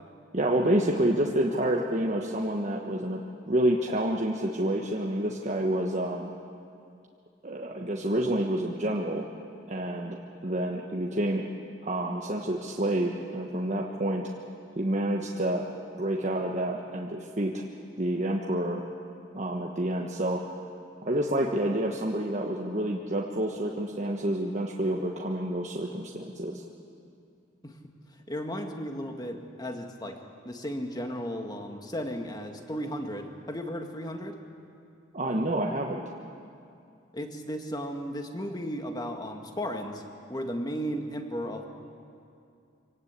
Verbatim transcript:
Yeah, well, basically, just the entire theme of someone that was in a really challenging situation. I mean, this guy was, um, uh, I guess originally he was a general, and then he became um, essentially a slave. And from that point, he managed to break out of that and defeat the emperor um, at the end. So I just like the idea of somebody that was in really dreadful circumstances, eventually overcoming those circumstances. It reminds me a little bit as it's like the same general um, setting as three hundred. Have you ever heard of three hundred? Uh, no, I haven't. It's this um this movie about um Spartans where the main emperor of